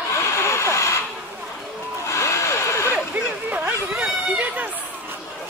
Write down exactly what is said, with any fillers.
그래 그래 그래 그래 아이고 그래 기대했어.